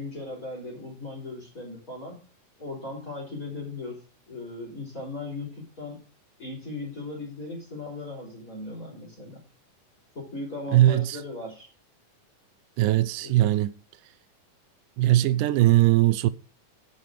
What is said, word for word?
güncel haberleri, uzman görüşlerini falan oradan takip edebiliyoruz. Ee, insanlar YouTube'dan eğitim videoları izleyerek sınavlara hazırlanıyorlar mesela. Çok büyük avantajları evet. var. Evet yani gerçekten e, so